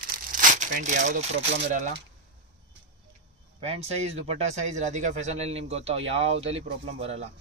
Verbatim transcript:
Pant ಯಾವುದೋ problem ಇರಲ್ಲ. Pant size dupatta size Radhika ಫ್ಯಾಷನಲ್ಲಿ ನಿಮ್ಗೆ ಗೊತ್ತಾವ ಯಾವುದಲ್ಲಿ ಪ್ರಾಬ್ಲಮ್ ಬರಲ್ಲ.